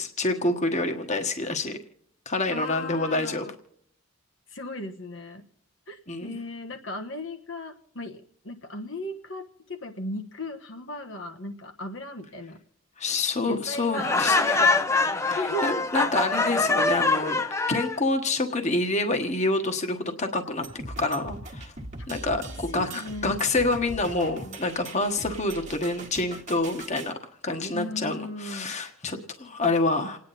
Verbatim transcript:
中国料理も大好きだし、辛いの何でも大丈夫。ああ、すごいですね。えうん。ー、なんかアメリカ、まあ、いなんかアメリカって結構やっぱ肉、ハンバーガー、なんか油みたいな、野そう、そう、菜がすな、なんかあれですよね、あの、健康食で入れれば入れようとするほど高くなっていくから、なんかこう学、学生はみんなもう、なんかファーストフードとレンチンとみたいな感じにうーなっちゃうの。ん。ちょっと、あれは